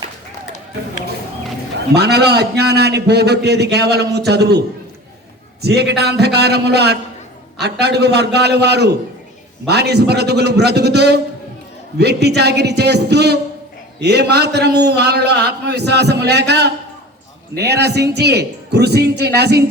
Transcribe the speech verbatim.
మనలో అజ్ఞానాన్ని పోగొట్టేది కేవలము చదువు. చీకటాంధకారములో అట్టడుగు వర్గాల వారు బానిస బ్రతుకులు బ్రతుకుతూ వెట్టి చాకిరి చేస్తూ ఏ మాత్రము వాళ్ళలో ఆత్మవిశ్వాసము లేక నీరసించి కృషించి నశించి